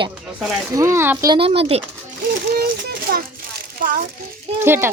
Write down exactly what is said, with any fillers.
हां आपलं नाही मध्ये हे टाक.